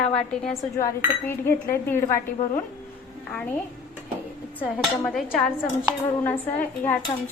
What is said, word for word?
या वाटीने असं ज्वारीचं पीठ घेतलंय दीड वाटी भरून आणि ह्याच्यामध्ये चार चमचे भरून असं ह्या चमचे